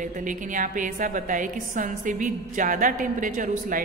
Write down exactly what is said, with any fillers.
तो लेकिन यहाँ पे ऐसा बताए कि सन से भी ज्यादा टेम्परेचर उस लाइट